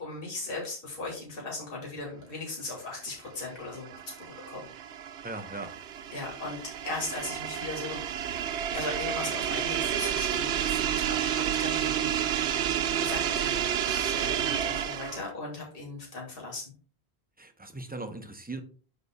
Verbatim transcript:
um mich selbst, bevor ich ihn verlassen konnte, wieder wenigstens auf achtzig Prozent oder so zu bekommen. Ja, ja. Ja, und erst als ich mich wieder so, also irgendwas auf meine Füße stehen, habe ich dann gesagt, weiter und habe ihn dann verlassen. Was mich dann auch interessiert,